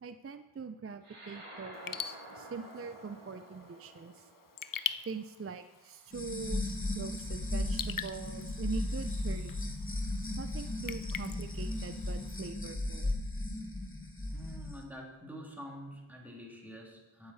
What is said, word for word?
I tend to gravitate towards simpler, comforting dishes. Things like stews, roasted vegetables, and a good curry. Nothing too complicated but flavorful. Mm, that those sounds are delicious. Uh,